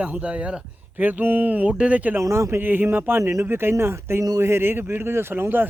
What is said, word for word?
ਹੁੰਦਾ ਯਾਰ ਫਿਰ ਤੂੰ ਮੋਢੇ ਤੇ ਚਲਾਉਣਾ। ਇਹੀ ਮੈਂ ਭਾਨੇ ਨੂੰ ਵੀ ਕਹਿਣਾ, ਤੈਨੂੰ ਇਹ ਹਰੇਕ ਵੀਡੀਓ ਜੋ ਸਲਾਉਂਦਾ